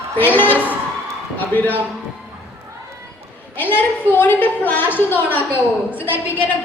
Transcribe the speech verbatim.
അഭിരാം എല്ലാരും ഫോണിന്റെ ഫ്ലാഷ് ഒന്ന് on ആക്കാവോ so that we get a